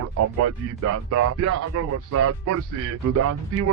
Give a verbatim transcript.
અંબાજી દાંતા ત્યાં આગળ વરસાદ પડશે તો દાંતી